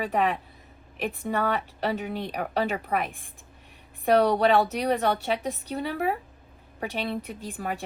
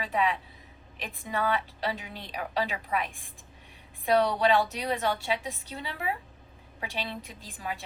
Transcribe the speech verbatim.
that it's not underneath or underpriced. So what I'll do is I'll check the S K U number pertaining to these Margiela